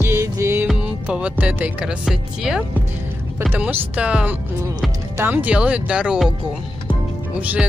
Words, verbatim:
Едем по вот этой красоте, потому что там делают дорогу. Уже